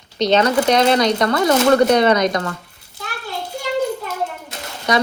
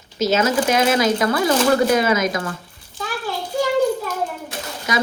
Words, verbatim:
இப்போ எனக்கு தேவையான ஐட்டமா இல்லை உங்களுக்கு தேவையான ஐட்டமா?